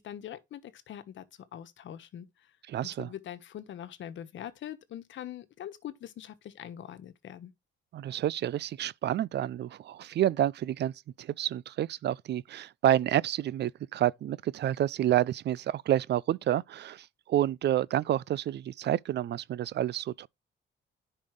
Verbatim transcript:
dann direkt mit Experten dazu austauschen. Und so Klasse. wird dein Fund dann auch schnell bewertet und kann ganz gut wissenschaftlich eingeordnet werden. Ah, das hört sich ja richtig spannend an. Du, auch vielen Dank für die ganzen Tipps und Tricks und auch die beiden Apps, die du mir gerade mitgeteilt hast, die lade ich mir jetzt auch gleich mal runter. Und, äh, danke auch, dass du dir die Zeit genommen hast, mir das alles so